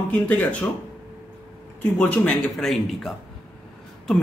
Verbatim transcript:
কিনতে গেছো, তুমি বলছো ম্যাঙ্গিফেরা ইন্ডিকা। তো